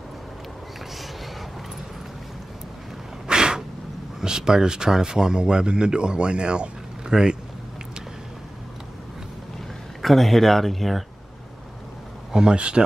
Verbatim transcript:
The spider's trying to form a web in the doorway now. Great. Gonna head out in here on my step.